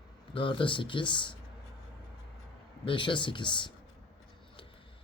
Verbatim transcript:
dörde sekiz, beşe sekiz.